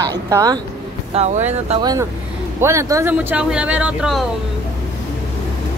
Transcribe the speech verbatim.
Ahí está. Está bueno, está bueno. Bueno, entonces muchachos, vamos a ir a ver otro...